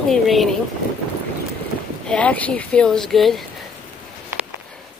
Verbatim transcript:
Raining. It actually feels good.